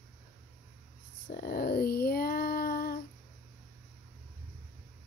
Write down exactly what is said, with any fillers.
So yeah.